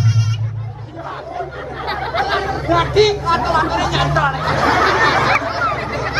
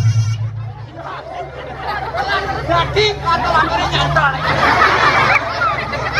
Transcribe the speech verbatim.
Dadi kata lamire nyantol.